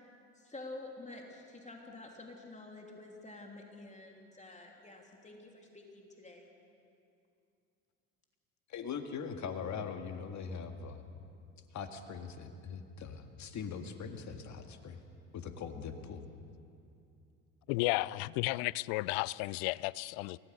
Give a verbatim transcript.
So much to talk about, so much knowledge, wisdom, and uh, yeah, so thank you for speaking today. Hey, Luke, you're in Colorado. You know they have uh, hot springs at, at uh, Steamboat Springs has a hot spring with a cold dip pool. Yeah, we haven't explored the hot springs yet. That's on the